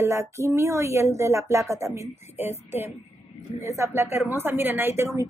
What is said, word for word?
la quimio y el de la placa también. Este, esa placa hermosa, miren, ahí tengo mi